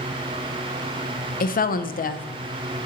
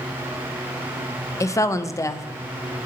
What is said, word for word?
A felon's death.